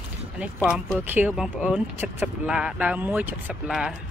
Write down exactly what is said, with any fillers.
อันนี้ปอมเปอร์คิวบางปอนจัดสับลาดาวมวยจัดสับลา